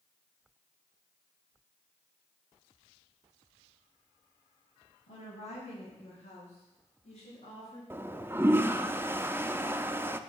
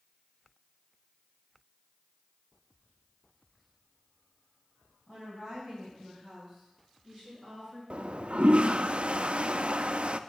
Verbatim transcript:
On arriving at your house, you should offer people